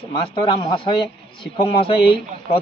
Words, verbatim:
master মহাশয় শিক্ষক মহাশয় এই